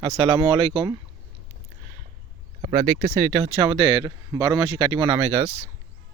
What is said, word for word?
আসসালামু আলাইকুম। আপনারা দেখতেছেন এটা হচ্ছে আমাদের বারো মাসি কাটিমন আমের গাছ।